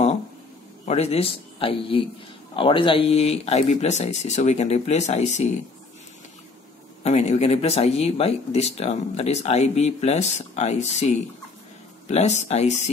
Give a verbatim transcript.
what is this? I E. Uh, what is I E? I B plus I C. So we can replace I C. I mean, we can replace I E by this term, that is I B plus I C plus I C.